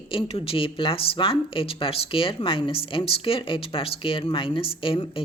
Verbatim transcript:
into j plus one h bar square minus m square h bar square minus m